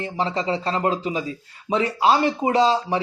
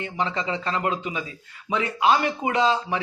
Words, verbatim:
మనకు అక్కడ కనబడుతున్నది. మరి ఆమె కూడా మరి